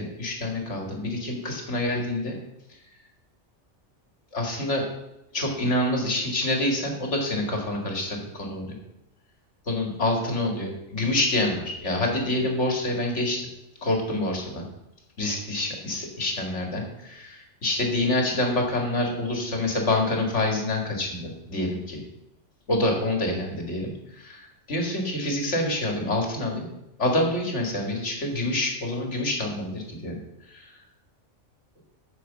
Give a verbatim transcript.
üç tane kaldı. Birikim kısmına geldiğinde aslında çok inanılmaz işin içine değilsen o da senin kafanı karıştıran bir konu oluyor. Bunun altı ne oluyor? Gümüş diyen var. Ya hadi diyelim borsaya ben geçtim. Korktum borsadan. Riskli işlemlerden. İşte dini açıdan bakanlar olursa mesela bankanın faizinden kaçındı diyelim ki. O da onu da elendi diyelim. Diyorsun ki fiziksel bir şey alayım, altın alayım. Adam diyor ki mesela bir çıkıyor gümüş, o zaman gümüş de alınabilir ki diyor.